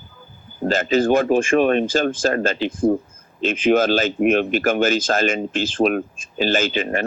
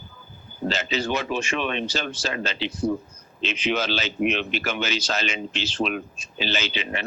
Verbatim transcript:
That is what Osho himself said, that if you if you are like, you have become very silent, peaceful, enlightened, and